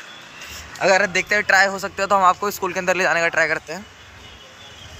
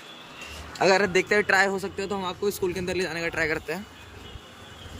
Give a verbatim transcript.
अगर देखते हैं ट्राई हो सकते हो तो हम आपको स्कूल के अंदर ले जाने का ट्राई करते हैं।